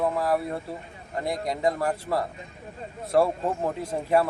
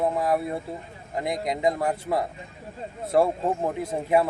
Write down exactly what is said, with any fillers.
આવ્યું હતું અને કેન્ડલ માર્ચમાં સૌ ખૂબ મોટી સંખ્યામાં